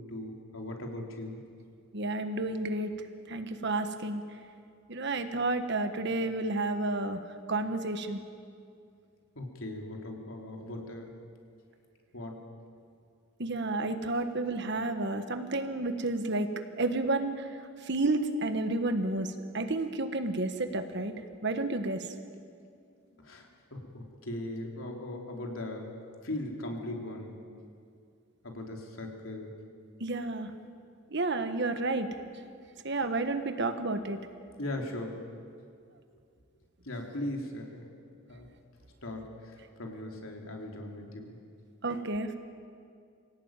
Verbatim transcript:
Uh, what about you? Yeah, I'm doing great. Thank you for asking. You know, I thought uh, today we'll have a conversation. Okay, what ab- uh, about the what? Yeah, I thought we will have uh, something which is like everyone feels and everyone knows. I think you can guess it up, right? Why don't you guess? Okay, uh, uh, about the feel complete one about the circle. Yeah, yeah, you're right. So, yeah, why don't we talk about it? Yeah, sure. Yeah, please uh, uh, start from your side. I will join with you. Okay,